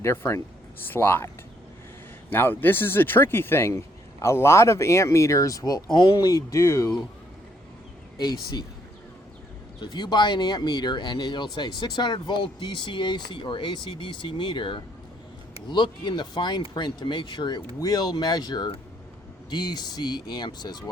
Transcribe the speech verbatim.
different slot. Now this is a tricky thing. A lot of amp meters will only do A C. So if you buy an amp meter and it'll say six hundred volt D C A C or A C D C meter, look in the fine print to make sure it will measure D C amps as well.